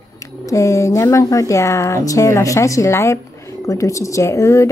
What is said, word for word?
thì nhà mang thôi thì che là sáng chỉ lại của tụi chị trẻ ư